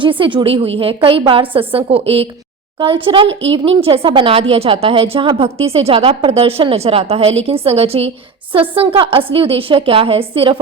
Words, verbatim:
से जुड़ी हुई है। कई बार सत्संग को एक कल्चरल इवनिंग जैसा बना दिया जाता है जहां भक्ति से ज्यादा प्रदर्शन नजर आता है, लेकिन संगत जी, सत्संग का असली उद्देश्य क्या है? सिर्फ